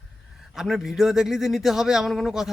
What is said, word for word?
আপনার ভিডিও দেখলেই যে নিতে হবে এমন কোনো কথা